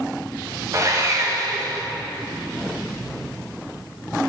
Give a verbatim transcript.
(no speech)